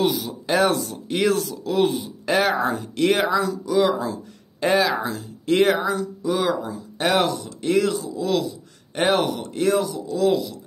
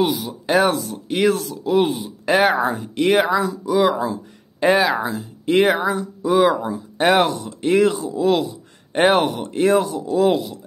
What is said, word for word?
أز أز إز أز أع إع أع أع إع أع أغ إغ أغ أغ إغ أغ